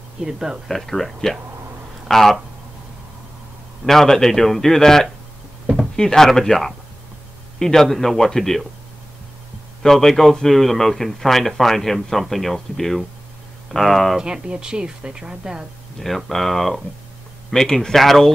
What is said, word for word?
He did both. That's correct, yeah. Uh, now that they don't do that, he's out of a job. He doesn't know what to do. So they go through the motions trying to find him something else to do. Uh, Can't be a chief. They tried that. Yep. Uh, making saddles.